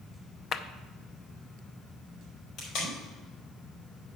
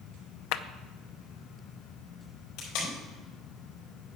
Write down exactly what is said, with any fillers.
(no speech)